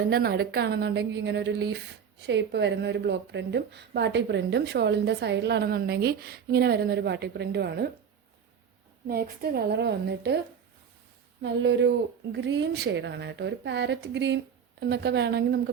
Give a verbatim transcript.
അതിൻ്റെ നടുക്കാണെന്നുണ്ടെങ്കിൽ ഇങ്ങനെ ഒരു ലീഫ് ഷേപ്പ് വരുന്ന ഒരു ബ്ലോക്ക് പ്രിൻറ്റും ബാട്ടിക് പ്രിൻറ്റും, ഷോളിൻ്റെ സൈഡിലാണെന്നുണ്ടെങ്കിൽ ഇങ്ങനെ വരുന്നൊരു ബാട്ടിക് പ്രിൻറ്റുമാണ്. നെക്സ്റ്റ് കളർ വന്നിട്ട് നല്ലൊരു ഗ്രീൻ ഷെയ്ഡാണ് കേട്ടോ, ഒരു പാരറ്റ് ഗ്രീൻ എന്നൊക്കെ വേണമെങ്കിൽ നമുക്ക്